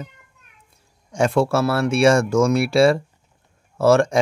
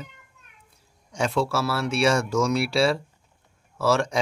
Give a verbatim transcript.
F O का मान दिया है दो मीटर और